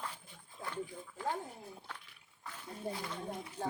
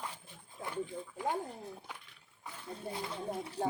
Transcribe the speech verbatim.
Sabi ko, wala lang.